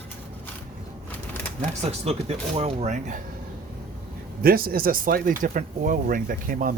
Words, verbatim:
Next, let's look at the oil ring. This is a slightly different oil ring that came on